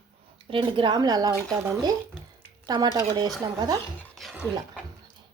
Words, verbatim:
రెండు గ్రాములు అలా ఉంటుందండి. టమాటా కూడా వేసినాం కదా, ఇలా